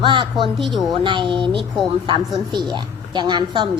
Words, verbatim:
ว่าคนที่อยู่ในนิคมสามศูนย์สี่จะงานซ่อม